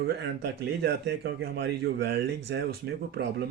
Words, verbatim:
and तक ले जाते हैं क्योंकि हमारी जो वेल्डिंग्स है उसमें कोई प्रॉब्लम